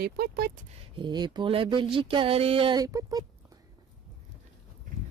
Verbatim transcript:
Et poète poète. Et pour la Belgique, allez, allez, poète poète.